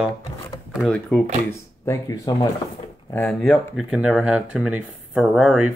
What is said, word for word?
Really cool piece. Thank you so much. And yep, you can never have too many Ferrari